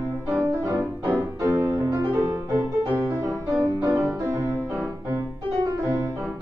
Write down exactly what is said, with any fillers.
(no speech)